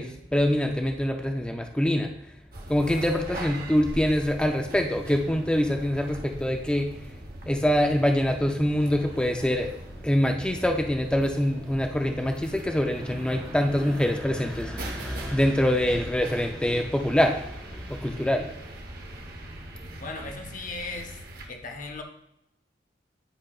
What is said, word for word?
predominantemente una presencia masculina. ¿Cómo qué interpretación tú tienes al respecto? ¿Qué punto de vista tienes al respecto de que esa, el vallenato es un mundo que puede ser eh, machista o que tiene tal vez un, una corriente machista y que sobre el hecho no hay tantas mujeres presentes dentro del referente popular o cultural? Bueno, eso sí es, estás en lo